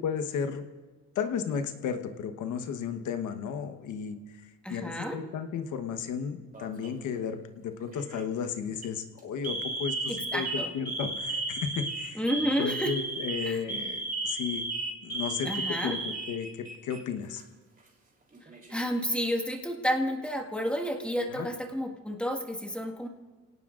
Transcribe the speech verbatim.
puedes ser, tal vez no experto, pero conoces de un tema, ¿no? Y y a veces hay Ajá. tanta información también que de rep de pronto hasta dudas y dices: "Oye, ¿a poco esto sí puede ser Exacto. cierto?". Ujú. Entonces, eh, sí, no sé, ¿tú qué Ajá. piensas? ¿Qué qué qué opinas? Am, sí, yo estoy totalmente de acuerdo, y aquí ya Ajá. tocaste como puntos que sí son como